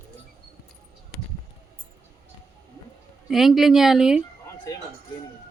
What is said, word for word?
ఏం క్లీన్ చేయాలి?